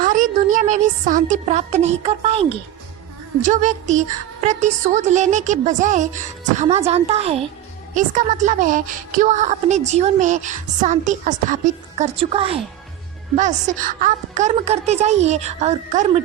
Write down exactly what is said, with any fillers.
सारी दुनिया में भी शांति प्राप्त नहीं कर पाएंगे। जो व्यक्ति प्रतिशोध लेने के बजाय क्षमा जानता है, इसका मतलब है कि वह अपने जीवन में शांति स्थापित कर चुका है। बस आप कर्म करते जाइए और कर्म